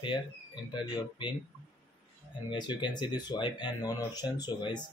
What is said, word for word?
Here enter your pin, and guys you can see the swipe and non option. So guys